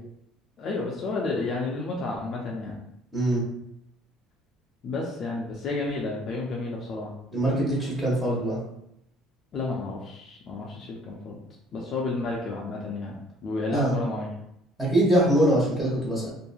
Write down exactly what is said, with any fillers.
ايوه بس هو ده يعني للمتعه عامه يعني. امم. بس يعني بس هي جميله، الفيوم جميله بصراحه. المركب دي تشيل كام فرد بقى؟ لا ما اعرفش ما اعرفش اشيل كام فرد، بس هو بالمركب عامه يعني، وبيبقى لها لا، حموله معين. اكيد دي حمولة عشان كده كنت بسأل.